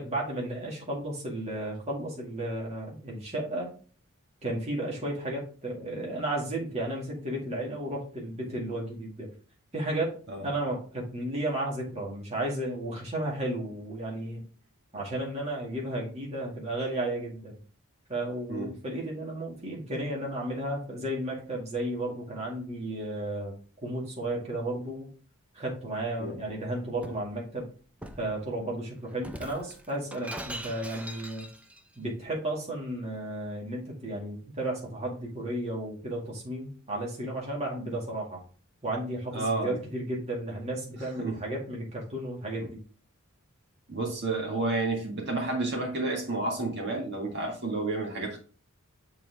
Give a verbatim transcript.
بعد ما النقاش خلص ال خلص ال الشقة، كان في بقى شوية حاجات. أنا عزلت يعني، أنا مسكت بيت العيلة ورحت البيت اللي هو الجديد ده. في حاجات اه أنا كانت ليا معاها ذكرى، مش عايز، وخشبها حلو يعني، عشان إن أنا أجيبها جديدة هتبقى غالية عليا جدا. ف... مم. فلقيت إن أنا ممكن في إمكانية إن أنا أعملها زي المكتب، زي برضه كان عندي آه، كومود صغير كده برضه، خدته معايا مم. يعني، دهنته برضه مع المكتب، فطلع برضه شكله حلو. أنا بس كنت عايز أسألك، أنت يعني بتحب اصلا آه، ان انت ت- يعني تتابع صفحات ديكوريه وكده وتصميم على انستجرام؟ عشان انا بعمل كده صراحه، وعندي حافظ فيديوهات اه كتير جدا لناس بتعمل حاجات من الكرتون والحاجات دي. بص، هو يعني في- بتابع حد شبه كده اسمه عاصم كمال، لو انت عارفه، اللي هو بيعمل حاجات